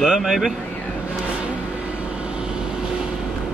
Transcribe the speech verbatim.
There, maybe?